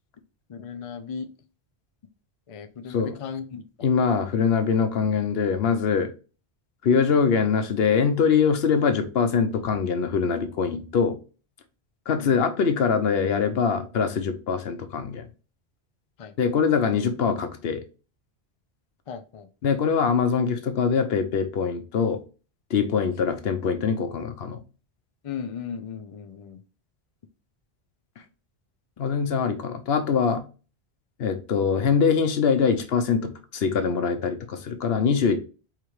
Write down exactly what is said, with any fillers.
フルナビ、えー、フルナビ還元。今、フルナビの還元で、まず、付与上限なしでエントリーをすれば じゅっパーセント 還元のフルナビコインと、かつアプリからでやればプラス じゅっパーセント 還元。はい、で、これだから にじゅっパーセント は確定。はいはい、で、これは Amazon ギフトカードや PayPay ポイント、T ポイント、楽天ポイントに交換が可能。うんうんうんうんうん。あ、全然ありかなと。あとは、えっと、返礼品次第では いちパーセント 追加でもらえたりとかするから、にじゅう